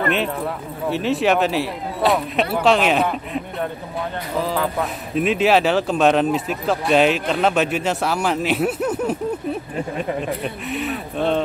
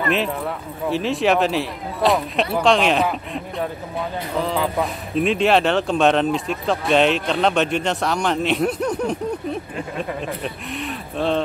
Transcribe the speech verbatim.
Ini ini siapa nih? Engkong. Engkong ya? Ini dari semuanya engkong oh, papa. Ini dia adalah kembaran Mystic Talk guys, karena bajunya sama nih. uh,